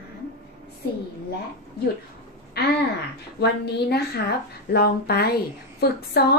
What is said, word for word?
สี่และหยุดอ่าวันนี้นะครับลองไปฝึกซ้อม